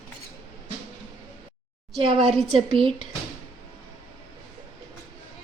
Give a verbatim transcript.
ज्वारीचं पीठ,